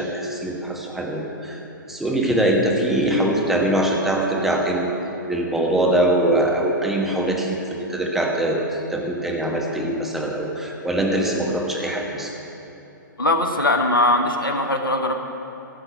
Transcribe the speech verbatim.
الإحساس اللي أنت حاسّه حاليًا. بس قُل لي كده أنت في إيه حاولت تعمله عشان تعرف ترجع تاني للموضوع ده و أو أي محاولات ليك في إن أنت ترجع ت تتمرين تاني عملت إيه مثلًا أو والّا أنت لسه ما جرّبتش أي حاجة لسه؟ والله بُص لأ، أنا ما عنديش أي محاولات إن أنا أجرّب